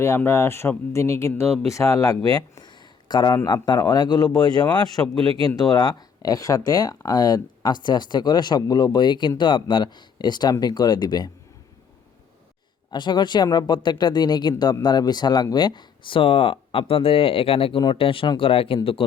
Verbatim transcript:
আমরা সব দিনই কিন্তু ভিসা লাগবে, কারণ আপনার অনেকগুলো বই জমা, সবগুলো কিন্তু ওরা একসাথে আস্তে আস্তে করে সবগুলো বই কিন্তু আপনার স্ট্যাম্পিং করে দিবে। আশা করছি আমরা প্রত্যেকটা দিনে কিন্তু আপনারা ভিসা লাগবে। সো আপনাদের এখানে কোনো টেনশন করা কিন্তু